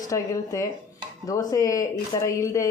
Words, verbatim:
ಇಷ್ಟ ಆಗಿರುತ್ತೆ. ದೋಸೆ ಈ ಥರ ಇಲ್ಲದೆ